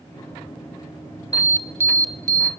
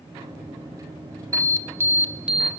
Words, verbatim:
(no speech)